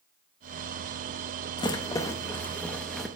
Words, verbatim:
(no speech)